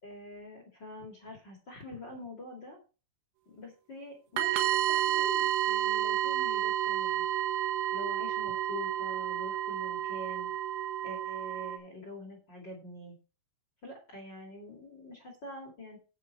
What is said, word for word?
آآ فمش عارفة هاستحمل بقى الموضوع ده، بس ممكن أستحمل يعني لو في مميزات تانية، لو عايشة مبسوطة، باروح كل مكان، آآ الجو هناك عجبني، فلأ يعني مش حاساها يعني